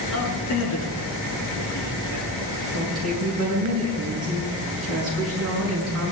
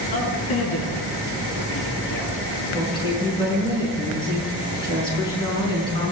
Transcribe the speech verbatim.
Ah, perdão. Okay, everybody ready for the transfer here on in Thomas.